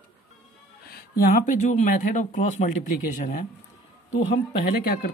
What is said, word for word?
यहाँ पे जो मेथड ऑफ क्रॉस मल्टीप्लिकेशन है, तो हम पहले क्या करते